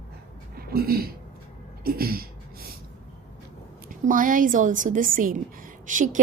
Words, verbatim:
Maya is also the same. She